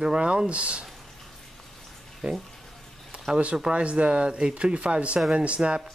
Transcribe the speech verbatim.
the rounds. Okay, I was surprised that a three five seven snap